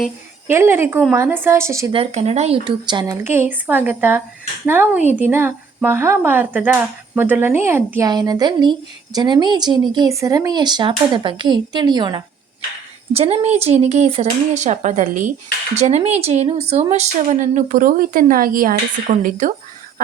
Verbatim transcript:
ಎಲ್ಲರಿಗೂ ಮಾನಸ ಶಶಿಧರ್ ಕನ್ನಡ ಯೂಟ್ಯೂಬ್ ಚಾನೆಲ್ಗೆ ಸ್ವಾಗತ. ನಾವು ಈ ದಿನ ಮಹಾಭಾರತದ ಮೊದಲನೇ ಅಧ್ಯಾಯದಲ್ಲಿ ಜನಮೇಜಯನಿಗೆ ಸರಮೆಯ ಶಾಪದ ಬಗ್ಗೆ ತಿಳಿಯೋಣ. ಜನಮೇಜಯನಿಗೆ ಸರಮೆಯ ಶಾಪದಲ್ಲಿ ಜನಮೇಜಯನು ಸೋಮಶ್ರವನನ್ನು ಪುರೋಹಿತನಾಗಿ ಆರಿಸಿಕೊಂಡಿದ್ದು